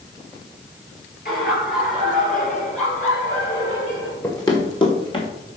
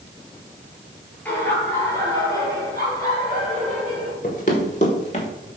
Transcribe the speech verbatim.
(no speech)